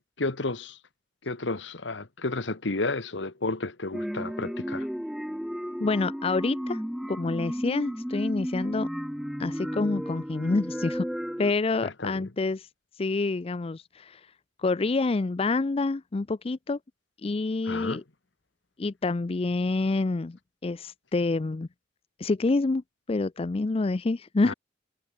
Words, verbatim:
¿Qué otros, qué otros, ah, qué otras actividades o deportes te gusta practicar? Bueno, ahorita, como le decía, estoy iniciando así como con gimnasio, Ah, pero está bien. antes sí, digamos, corría en banda un poquito Ajá. y, y también este ciclismo, pero también lo dejé.